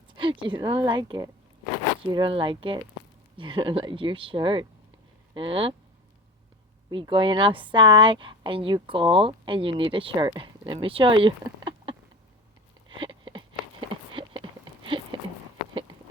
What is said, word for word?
You don't like it. You don't like it. You don't like your shirt. Huh? We're going outside and you cold and you need a shirt. Let me show you.